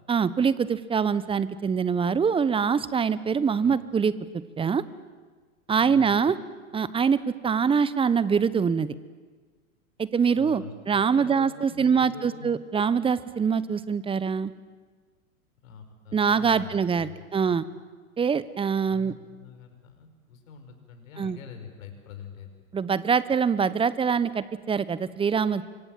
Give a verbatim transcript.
ఆ! కులీ కుతుబ్ షా వంశానికి చెందినవారు. లాస్ట్ ఆయన పేరు మహమ్మద్ కులీ కుతుబ్ షా. ఆయన ఆహ్, ఆయనకు తానాషా అన్న బిరుదు ఉన్నది. అయితే మీరు 'రామదాసు' సినిమా చూసు 'రామదాసు' సినిమా చూసుంటారా? రామదాసు నాగార్జున గారిది. ఆ! అంటే ఆహ్, నాగార్జున గారిదా? చూసే ఉండొచ్చండి. ఆ! ఐడియా లేదు ఇప్పుడైతే ప్రెజెంట్ అయితే. ఇప్పుడు భద్రాచలం, భద్రాచలాన్ని కట్టించారు కదా! శ్రీరామ